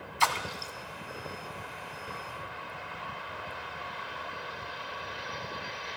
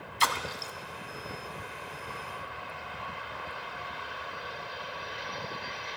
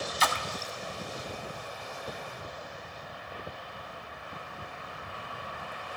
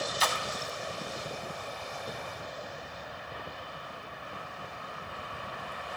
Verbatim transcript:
(no speech)